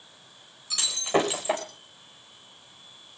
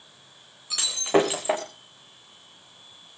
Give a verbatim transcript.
(no speech)